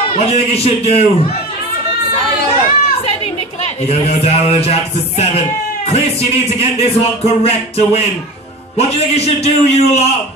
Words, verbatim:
What do you think he should do? Sending Nicolette. You're going to go down on a jack to seven. Chris, you need to get this one correct to win. What do you think you should do, you lot?